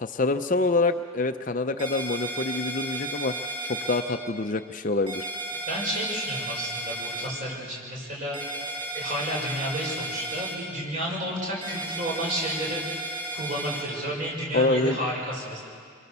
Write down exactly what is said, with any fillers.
Tasarımsal olarak evet Kanada kadar Monopoly gibi durmayacak ama çok daha tatlı duracak bir şey olabilir. Ben şey düşünüyorum aslında bu tasarım için. Mesela e, hala dünyadayız sonuçta. Bir dünyanın ortak kültürü olan şeyleri kullanabiliriz. Örneğin dünyanın yedi Olabilir. harikasını